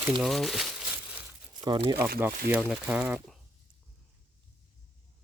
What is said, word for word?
พี่น้องก่อนนี้ออกดอกเดียวนะครับ